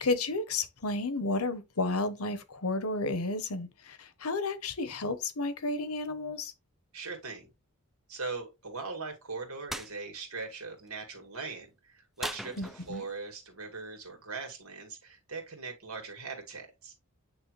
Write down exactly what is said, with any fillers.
Could you explain what a wildlife corridor is and how it actually helps migrating animals? Sure thing. So, a wildlife corridor is a stretch of natural land, like strips of Mhm. forest, rivers, or grasslands, that connect larger habitats.